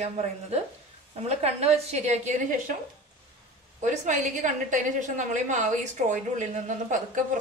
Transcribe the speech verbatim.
ഞാൻ പറയുന്നത് നമ്മൾ കണ്ണ് വെച്ച് ശരിയാക്കിയതിനു ശേഷം ഒരു സ്മൈലിക്ക് കണ്ണിട്ടതിന് ശേഷം നമ്മൾ ഈ മാവ് ഈ സ്ട്രോയിന്റെ ഉള്ളിൽ നിന്നൊന്ന് പതുക്കെ